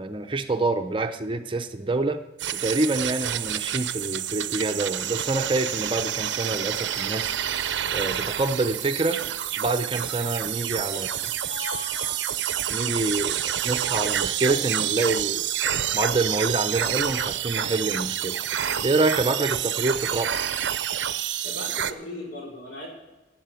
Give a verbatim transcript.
ان مفيش تضارب، بالعكس دي سياسه الدوله، وتقريبا يعني هم ماشيين في ال- في الاتجاه ده. بس انا خايف ان بعد كام سنه للاسف الناس آه، تتقبل الفكره، بعد كام سنه نيجي على نيجي نصحى على مشكله ان نلاقي معدل المواليد عندنا قل ومش عارفين نحل المشكله. ايه رايك ابعت لك التقرير تقراه؟